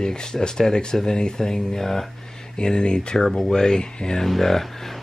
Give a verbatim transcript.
the aesthetics of anything uh, in any terrible way, and uh,